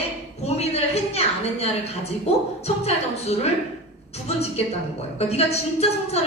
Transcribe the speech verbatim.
고민을 했냐 안 했냐를 가지고 성찰 점수를 구분 짓겠다는 거예요. 그러니까 네가 진짜 성찰을